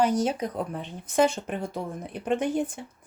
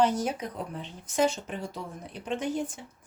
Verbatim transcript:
Немає ніяких обмежень. Все, що приготовлено і продається,